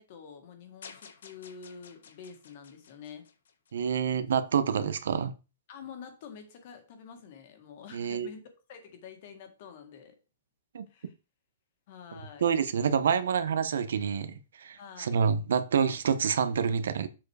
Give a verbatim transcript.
えっと、もう日本食ベースなんですよね。えー、納豆とかですか？あ、もう納豆めっちゃか食べますね。もう えめんー、どくさい時大体納豆なんで。はい。遠いですね。なんか前もなんか話した時に、そはい。の、納豆一つさんドルみたいな